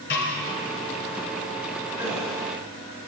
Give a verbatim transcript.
(no speech)